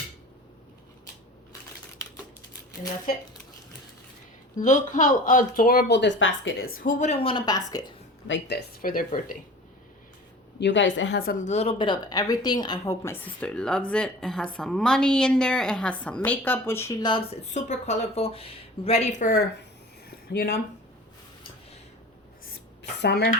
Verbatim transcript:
And that's it. Look how adorable this basket is. Who wouldn't want a basket like this for their birthday? You guys, it has a little bit of everything. I hope my sister loves it. It has some money in there. It has some makeup, which she loves. It's super colorful, ready for, you know, summer.